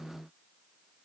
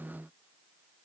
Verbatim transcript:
(no speech)